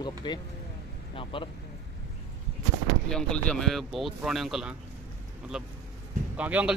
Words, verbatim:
गप्पे यहाँ पर। ये अंकल जी हमें बहुत पुराने अंकल हैं, मतलब कहाँ के अंकल?